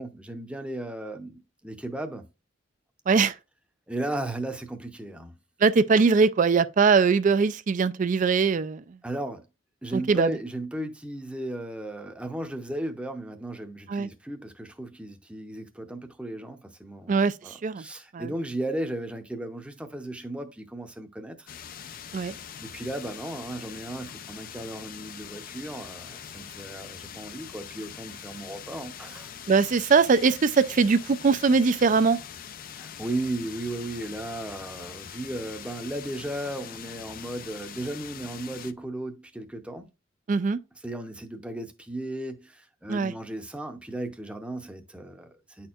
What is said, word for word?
Bon, j'aime bien les, hem, les kebabs Ouais. et là là, c'est compliqué, hein. Là, tu es pas livré, quoi. Il y a pas, heu, Uber Eats qui vient te livrer, heu, Alors, ton j'aime pas kebab. j'aime pas utiliser, heu avant je le faisais Uber, mais maintenant j'aime Ouais. j'utilise plus parce que je trouve qu'ils uti ils exploitent un peu trop les gens. Enfin, c'est mon Ouais, c'est voilà sûr. et Bah, oui. donc j'y allais, j'avais j'ai un kebab juste en face de chez moi, puis ils commençaient à me connaître Ouais. et puis là, bah, non, hein, j'en ai un, il faut prendre un quart d'heure, vingt minutes de voiture, heu, ça me fait, heu j'ai pas envie, quoi, puis autant me faire mon repas, hein. Bah, c'est ça, ça est-ce que ça te fait, du coup, consommer différemment? Oui, oui, oui, oui et là, heu, vu, heu, ben, là, déjà, on est en mode, heu déjà, nous, on est en mode écolo depuis quelque temps. Mmh mh. C'est-à-dire, on essaie de pas gaspiller, heu, de Ouais. manger sain. Puis là, avec le jardin, ça va être, heu, ça va être